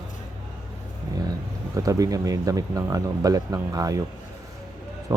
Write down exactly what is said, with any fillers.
Ayan. Katabi niya may damit ng ano, balat ng hayop. So,